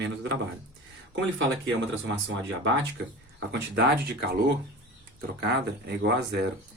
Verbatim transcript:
menos do trabalho. Como ele fala que é uma transformação adiabática, a quantidade de calor trocada é igual a zero.